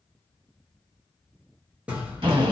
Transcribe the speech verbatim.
(no speech)